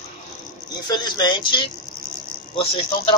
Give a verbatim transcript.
Infelizmente, vocês estão trabalhando.